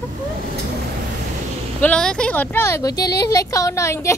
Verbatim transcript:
Belum kaki kotor, gue jadi like kau nanya.